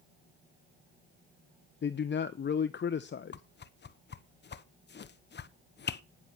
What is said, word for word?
They do not really criticize.